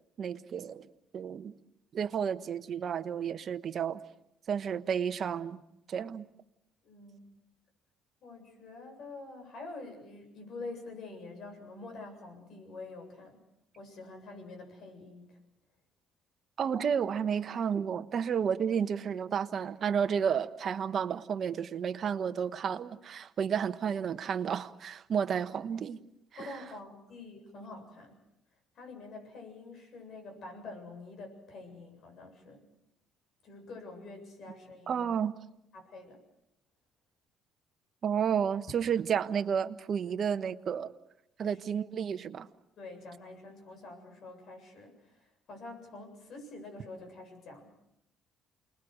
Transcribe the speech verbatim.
那个就最后的结局吧，就也是比较算是悲伤这样。嗯，我觉得还有一一部类似的电影也叫什么《末代皇帝》，我也有看，我喜欢它里面的配音。哦，这个我还没看过，但是我最近就是有打算按照这个排行榜把后面就是没看过都看了，我应该很快就能看到《末代皇帝》。《末代皇帝》很好看，它里面的配音是那个坂本龙一的配音，好像是，就是各种乐器啊声音都哦搭配的。哦，就是讲那个溥仪的那个他的经历是吧？对，讲他一生从小的时候开始，好像从慈禧那个时候就开始讲了。